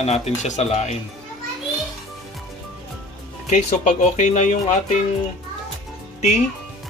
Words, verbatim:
natin siya salain. Okay, so pag okay na yung ating tea,